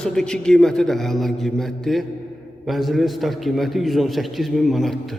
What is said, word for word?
Sodaki qiyməti də əla qiymətdir. Mənzilin start qiyməti yüz on səkkiz min manatdır.